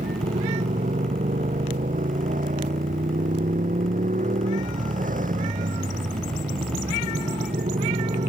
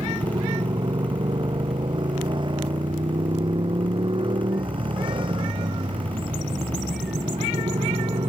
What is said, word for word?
(no speech)